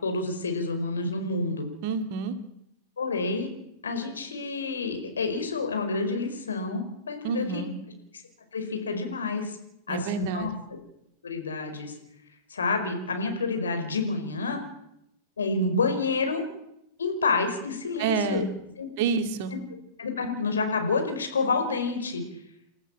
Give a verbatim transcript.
todos os seres humanos no mundo. Uhum. Porém, a gente é isso é uma grande lição para entender que Uhum. a gente se sacrifica demais. É As verdade. nossas prioridades, sabe. A minha prioridade de manhã é ir no banheiro em paz, em silêncio. É, é isso. Você me perguntando: "Já acabou?" Eu tenho que escovar o dente.